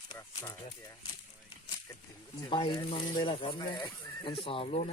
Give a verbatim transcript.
Bay mang đây là cái anh sòm luôn.